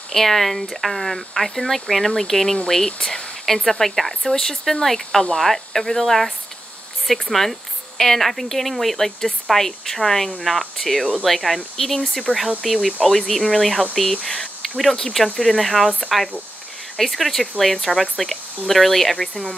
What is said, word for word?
and um, I've been like randomly gaining weight and stuff like that. So it's just been like a lot over the last six months, and I've been gaining weight like despite trying not to. Like, I'm eating super healthy. We've always eaten really healthy. We don't keep junk food in the house. I've I used to go to Chick-fil-A and Starbucks like literally every single